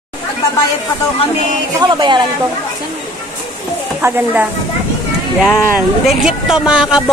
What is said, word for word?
Nagbabayad pa daw kami. Saka babayaran ko. Haganda. Yan. Legit to mga kabo.